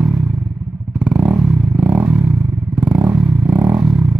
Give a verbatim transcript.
(no speech)